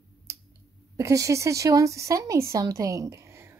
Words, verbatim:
Because she said she wants to send me something.